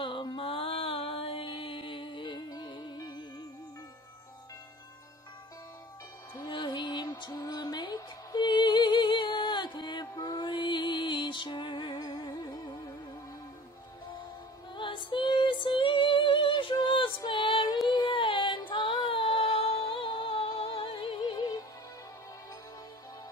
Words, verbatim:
mine. Tell him to make me a capricious as this is rosemary and thyme.